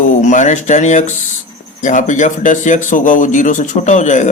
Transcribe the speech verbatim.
तो minus ten x यहाँ पे एफ डैश एक्स होगा वो जीरो से छोटा हो जाएगा।